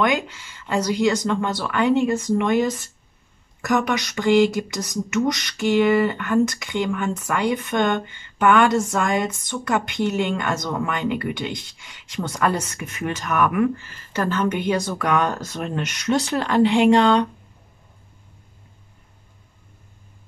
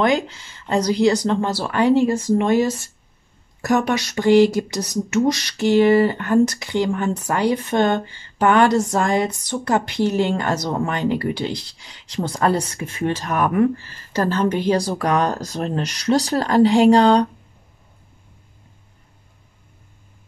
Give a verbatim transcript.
neu. Also hier ist nochmal so einiges Neues. Körperspray gibt es, ein Duschgel, Handcreme, Handseife, Badesalz, Zuckerpeeling. Also meine Güte, ich, ich muss alles gefühlt haben. Dann haben wir hier sogar so eine Schlüsselanhänger.